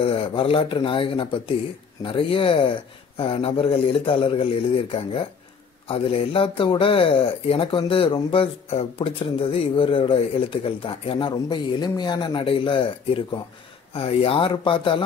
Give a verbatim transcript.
வரலாற்று நாயகனை பற்றி நிறைய நபர்கள் எழுத்தாளர்கள் எழுதியிருக்காங்க. அதில் எல்லாத்த விட எனக்கு வந்து ரொம்ப பிடிச்சிருந்தது இவரோட எழுத்துக்கள் தான். ஏன்னா ரொம்ப எளிமையான நடையில் இருக்கும். யார் பார்த்தாலும்